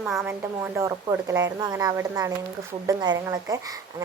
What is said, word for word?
മാമൻ്റെ മോൻ്റെ ഉറപ്പ് കൊടുക്കലായിരുന്നു. അങ്ങനെ അവിടെ നിന്നാണ് ഞങ്ങൾക്ക് ഫുഡും കാര്യങ്ങളൊക്കെ.